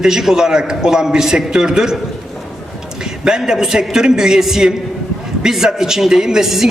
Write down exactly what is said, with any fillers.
stratejik olarak olan bir sektördür. Ben de bu sektörün bir üyesiyim. Bizzat içindeyim ve sizin